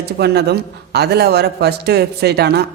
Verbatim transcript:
search பண்ணதும் அதில் வர ஃபஸ்ட்டு வெப்சைட்டான